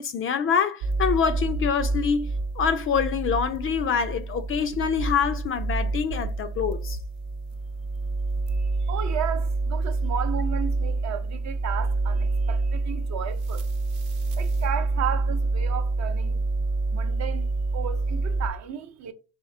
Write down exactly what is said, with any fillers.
nearby and watching curiously or folding laundry while it occasionally helps my batting at the clothes. Oh, yes, those small moments make everyday tasks unexpectedly joyful. Like cats have this way of turning mundane chores into tiny